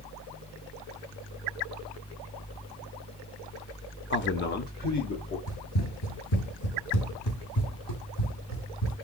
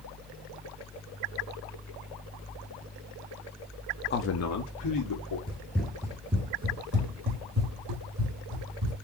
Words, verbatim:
Avenant, Puy-de-Pont.